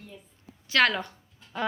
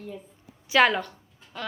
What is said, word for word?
ચાલો